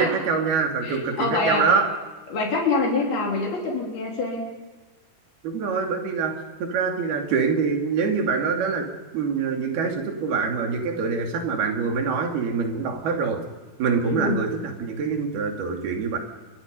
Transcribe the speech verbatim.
khác nhau nha, là trùng cực kỳ okay. khác nhau đó. Vậy khác nhau là như thế nào mà giải thích cho mình nghe xem? Đúng rồi, bởi vì là thực ra thì là chuyện thì nếu như bạn nói đó là những cái sở thích của bạn và những cái tựa đề sách mà bạn vừa mới nói thì mình cũng đọc hết rồi. Mình cũng là người thích đọc những cái tựa chuyện như vậy.